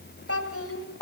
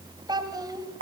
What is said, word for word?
Papi.